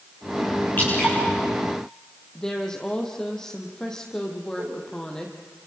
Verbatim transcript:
There is also some frescoed work upon it.